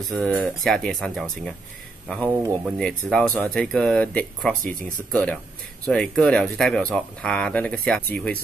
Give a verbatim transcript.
是下跌三角形啊。然后我们也知道说这个 dead cross 已经是割了，所以割了就代表说它的那个下机会是